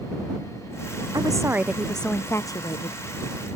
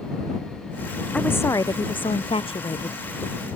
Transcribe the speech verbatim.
I was sorry that he was so infatuated.